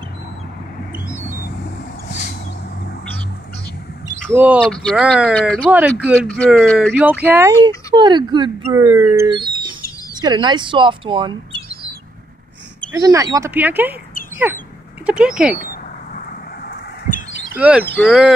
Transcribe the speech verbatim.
Good bird. What a good bird. You okay? What a good bird. Let's get a nice soft one. Isn't that? You want the pancake? Here, get the pancake. Good bird.